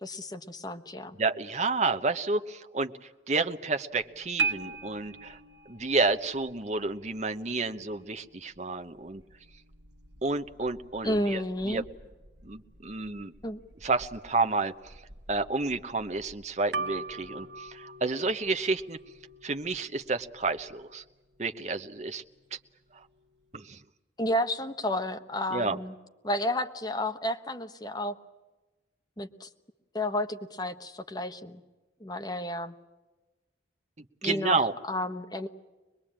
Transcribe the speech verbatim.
Das ist interessant, ja. Ja, ja, weißt du? Und deren Perspektiven und wie er erzogen wurde und wie Manieren so wichtig waren und und, und, und wir wir, Mhm. hm, hm, Hm. fast 'n paarmal, äh, umgekommen ist im Zweiten Weltkrieg und also, solche Geschichten für mich ist das preislos. Wirklich, also, es Ja, schon toll, Ja. ähm, weil er hat ja auch er kann das ja auch mit der heutigen Zeit vergleichen, weil er ja die noch, Genau. ähm,